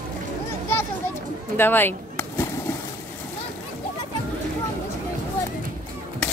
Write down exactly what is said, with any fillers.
Давай.